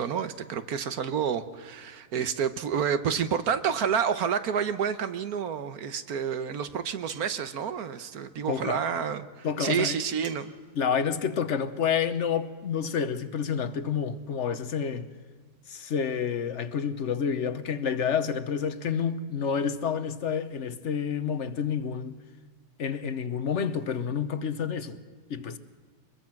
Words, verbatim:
¿no? Este, creo que eso es algo este, pues importante. Ojalá, ojalá que vaya en buen camino este, en los próximos meses, ¿no? Este, digo, Toca, ojalá. toca, o Sí, sea, sí, sí, no. la vaina es que Toca no puede, no, no sé, es impresionante como, como a veces se, se, hay coyunturas de vida, porque la idea de hacer empresa es que no, no haber estado en, esta, en este momento en ningún, en, en ningún momento, pero uno nunca piensa en eso. Y pues